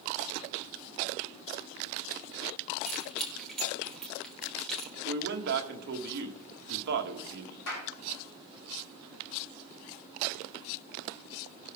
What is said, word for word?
So he went back and told the youth, who thought it was evil.